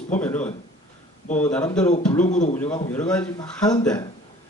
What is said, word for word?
보면은 뭐 나름대로 블로그로 운영하고 여러 가지 막 하는데